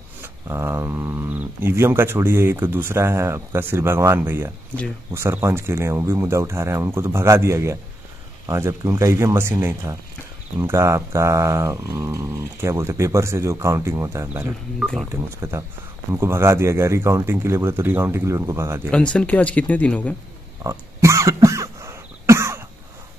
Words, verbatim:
EVM का छोड़िए, एक दूसरा है आपका श्री भगवान भैया, वो सरपंच के लिए वो भी मुद्दा उठा रहे हैं, उनको तो भगा दिया गया जबकि उनका ईवीएम मशीन नहीं था, उनका आपका क्या बोलते पेपर से जो काउंटिंग होता है बैलेट काउंटिंग उस पर था, उनको भगा दिया गया। रिकाउंटिंग के लिए बोले तो रिकाउंटिंग के लिए उनको भगा दिया। अनशन के आज कितने दिन हो गए?